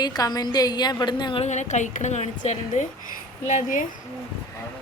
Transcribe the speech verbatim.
Comment ചെയ്യുക. ഇവിടുന്ന് ഞങ്ങളിങ്ങനെ കഴിക്കണം കാണിച്ചു തരുന്നുണ്ട്. ഇല്ലാതെ